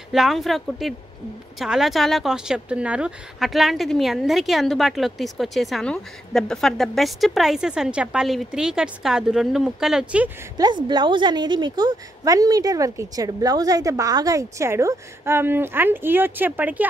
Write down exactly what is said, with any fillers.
Long frock కుట్టి చాలా చాలా కాస్ట్ చెప్తున్నారు. అట్లాంటిది మీ అందరికీ అందుబాటులోకి తీసుకొచ్చేసాను the for the best prices అని చెప్పాలి. ఇవి త్రీ కట్స్ కాదు, రెండు ముక్కలు వచ్చి ప్లస్ బ్లౌజ్ అనేది మీకు వన్ మీటర్ వరకు ఇచ్చాడు. బ్లౌజ్ అయితే బాగా ఇచ్చాడు. అండ్ ఇది వచ్చేప్పటికి